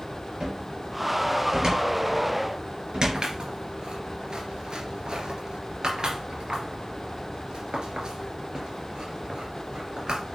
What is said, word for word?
(no speech)